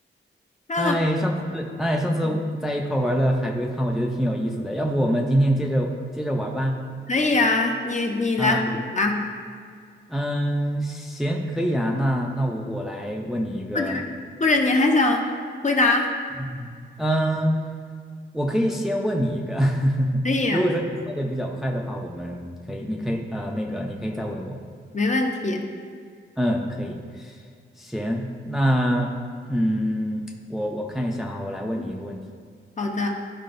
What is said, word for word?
嗨，上次哎，上次在一块儿玩了海龟汤，我觉得挺有意思的。要不我们今天接着接着玩吧？可以啊，你你来问啊，我吧，嗯，行，可以啊。那那我我来问你一或者个，或者你还想回答？嗯，我可以先问你一个。可以啊，如果说你猜的比较快的话，我们可以，你可以呃那个你可以再问我。没问题。嗯，可以。行，那嗯，我我看一下啊，我来问你一个问题。好的，